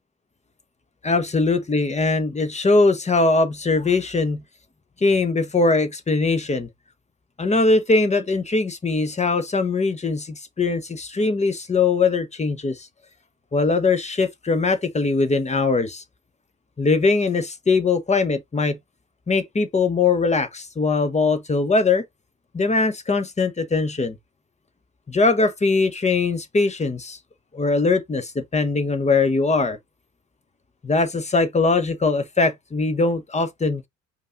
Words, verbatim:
Absolutely, and it shows how observation came before explanation. Another thing that intrigues me is how some regions experience extremely slow weather changes, while others shift dramatically within hours. Living in a stable climate might make people more relaxed, while volatile weather demands constant attention. Geography trains patience or alertness depending on where you are. That's a psychological effect we don't often